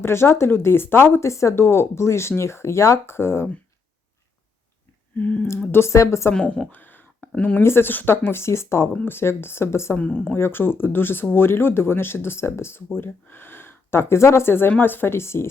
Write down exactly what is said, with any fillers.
ображати людей, ставитися до ближніх як до себе самого. Ну, мені здається, що так ми всі ставимося, як до себе самого. Якщо дуже суворі люди, вони ще до себе суворі. Так, і зараз я займаюся фарисейством.